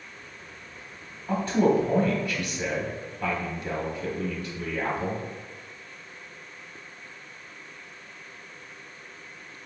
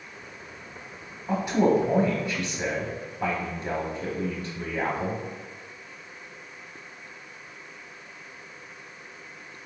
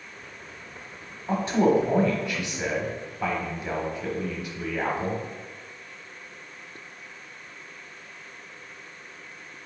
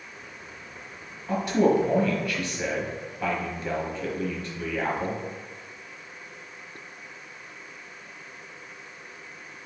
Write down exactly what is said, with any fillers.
"Up to a point," she said, biting delicately into the apple.